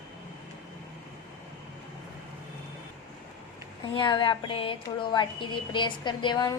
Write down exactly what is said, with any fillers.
અહીંયા હવે આપણે થોડો વાટકીથી પ્રેસ કરી દેવાનું